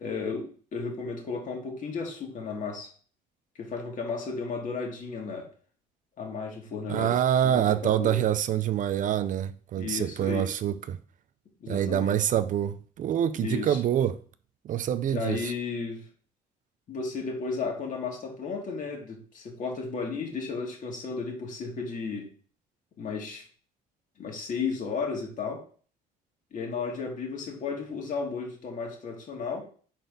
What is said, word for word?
É, eu, eu recomendo colocar um pouquinho de açúcar na massa, porque faz com que a massa dê uma douradinha na, a mais no forno ali, ela fica com mais Ah, a tal da sabor. reação de Maillard, né? Quando você Isso, põe é o isso. açúcar. Aí dá mais Exatamente. sabor. Pô, que dica Isso. boa. Não sabia E disso. aí você depois, ah, quando a massa está pronta, né? Você corta as bolinhas, deixa ela descansando ali por cerca de umas, umas seis horas e tal. E aí na hora de abrir você pode usar o molho de tomate tradicional